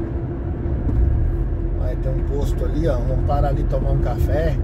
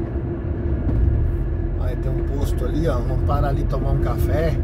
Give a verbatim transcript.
Aí tem um posto ali, ó. Vamos parar ali e tomar um café.